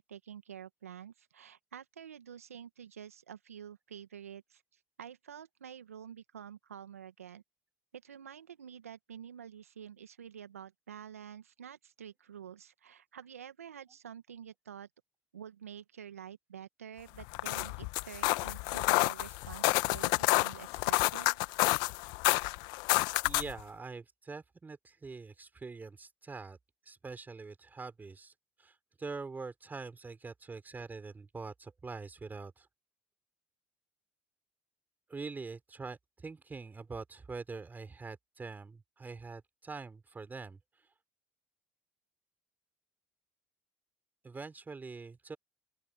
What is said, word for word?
taking care of plants. After reducing to just a few favorites, I felt my room become calmer again. It reminded me that minimalism is really about balance, not strict rules. Have you ever had something you thought would make your life better, but then it turned into more responsibility and less presence? Yeah, I've definitely experienced that, especially with hobbies. There were times I got too excited and bought supplies without really try thinking about whether I had them, I had time for them. Eventually,